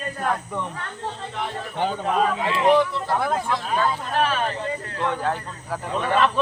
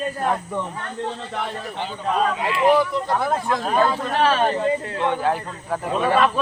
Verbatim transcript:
একদম আইফোন কাটা